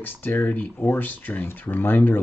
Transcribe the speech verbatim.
Dexterity or strength. Reminder